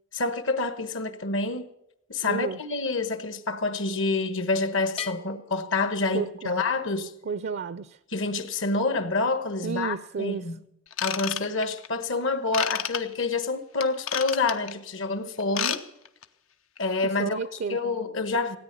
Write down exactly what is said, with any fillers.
Sabe o que que eu estava pensando aqui também? Sabe Hum, aqueles, aqueles pacotes de, de vegetais que são co- cortados já e co- congelados? congelados. Que vem tipo cenoura, brócolis, Isso, bacon, isso. algumas coisas. Eu acho que pode ser uma boa aquilo ali, porque eles já são prontos para usar, né? Tipo, você joga no forno. É, E mas só eu acho que requenta. eu, eu já